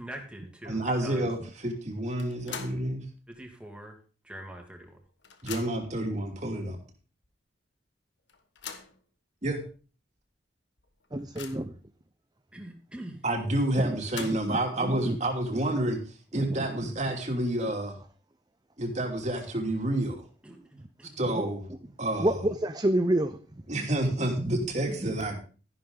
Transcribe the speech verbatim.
connected to and Isaiah fifty-one, is that what it is? fifty-four, Jeremiah thirty-one. Jeremiah thirty-one, pull it up. Yeah. I have the same number. I do have the same number. I, I was I was wondering if that was actually uh if that was actually real. So uh what, what's actually real? The text that I